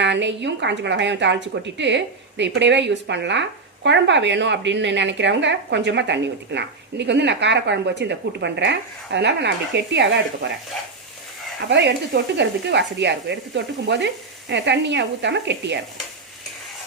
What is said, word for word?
நெய்யும் காஞ்சி மிளகாயும் தாளித்து கொட்டிட்டு இதை இப்படியே யூஸ் பண்ணலாம். குழம்பா வேணும் அப்படின்னு நினைக்கிறவங்க கொஞ்சமாக தண்ணி ஊற்றிக்கலாம். இன்றைக்கி வந்து நான் காரக்குழம்பு வச்சு இந்த கூட்டு பண்ணுறேன். அதனால் நான் அப்படி கெட்டியாக தான் எடுக்க போகிறேன். அப்போ தான் எடுத்து தொட்டுக்கிறதுக்கு வசதியாக இருக்கும். எடுத்து தொட்டுக்கும் போது தண்ணியாக ஊற்றாமல் கெட்டியாக இருக்கும்.